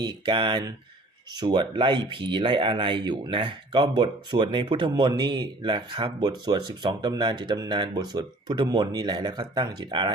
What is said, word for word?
มีการสวดไล่ผีไล่อะไรอยู่นะก็บทสวดในพุทธมนต์นี่แหละครับบทสวดสิบสองตำนานเจ็ดตำนานบทสวดพุทธมนต์นี่แหละแล้วก็ตั้งจิตอารา